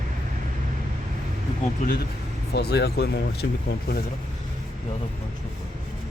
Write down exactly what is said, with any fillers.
Bir kontrol edip fazla yağ koymamak için bir kontrol edelim. Yağ da kontrol.